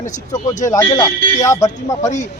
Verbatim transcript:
અને શિક્ષકો જે લાગેલા કે આ ભરતીમાં ફરી